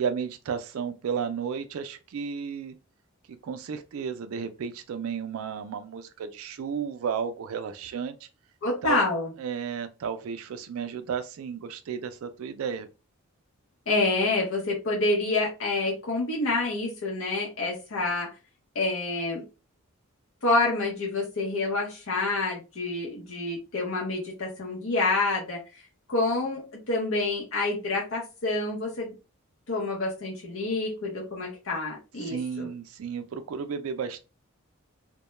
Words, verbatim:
E a meditação pela noite, acho que que com certeza, de repente também uma uma música de chuva, algo relaxante, tal Total. eh, talvez fosse me ajudar sim, gostei dessa tua ideia. É, você poderia, eh, combinar isso, né, essa, eh, forma de você relaxar, de de ter uma meditação guiada, com também a hidratação. Você toma bastante líquido, como é que tá isso? Sim, sim, eu procuro beber bas